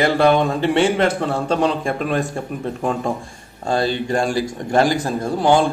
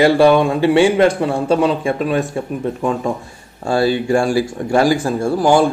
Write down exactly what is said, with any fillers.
Gayle రావాల్ అంటే main batsmen అంతా మనం కెప్టెన్ వైస్ కెప్టెన్ పెట్టుకుంటాం ఈ గ్రాండ్ లీగ్స్ గ్రాండ్ లీగ్స్ అని కాదు మామూలుగా